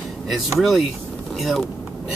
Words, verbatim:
is really, you know,